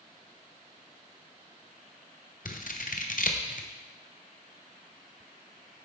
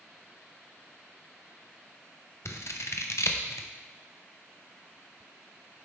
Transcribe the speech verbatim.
(no speech)